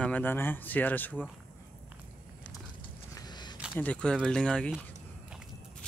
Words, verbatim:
मैदान है C R S का। ये देखो ये बिल्डिंग आ गई।